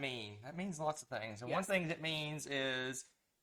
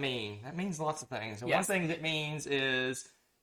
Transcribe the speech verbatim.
mean? That means lots of things. And yes. One thing that means is